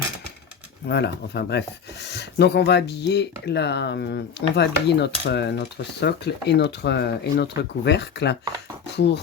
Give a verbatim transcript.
Voilà, enfin bref. Donc on va habiller la, on va habiller notre notre socle et notre et notre couvercle pour